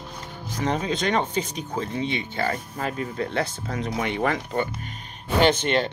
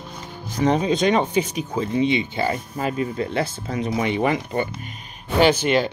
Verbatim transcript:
And I think it was only not fifty quid in the U K, maybe a bit less, depends on where you went, but there's the, uh,